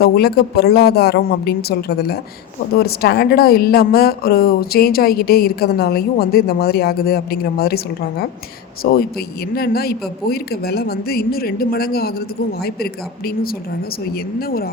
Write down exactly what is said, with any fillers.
உலக பொருளாதாரம் அப்படின்னு சொல்கிறதுல அது ஒரு ஸ்டாண்டர்டாக இல்லாமல் ஒரு சேஞ்ச் ஆகிக்கிட்டே இருக்கிறதுனாலையும் வந்து இந்த மாதிரி ஆகுது அப்படிங்கிற மாதிரி சொல்கிறாங்க. ஸோ இப்போ என்னென்னா இப்போ போயிருக்க விலை வந்து இன்னும் ரெண்டு மடங்கு ஆகிறதுக்கும் வாய்ப்பு இருக்குது அப்படின்னு சொல்கிறாங்க. ஸோ என்ன ஒரு